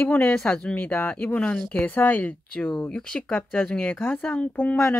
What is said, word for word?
이분의 사주입니다. 이분은 계사일주, 육식갑자 중에 가장 복 많은